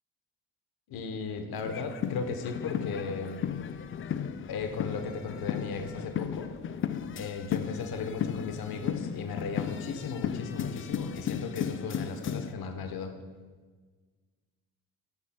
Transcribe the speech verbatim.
Y la verdad, creo que sí, porque eh, con lo que te conté de mi ex hace poco, eh, yo empecé a salir mucho con mis amigos y me reía muchísimo, muchísimo, muchísimo. Y siento que eso fue una de las cosas que más me ayudó.